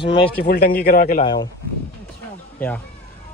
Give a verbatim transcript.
मैं इसकी फुल टंकी करवा के लाया हूँ। अच्छा। या